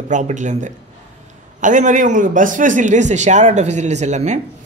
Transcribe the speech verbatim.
ப்ராப்பர்ட்டிலேருந்து. அதே மாதிரி உங்களுக்கு bus facilities, share auto facilities எல்லாமே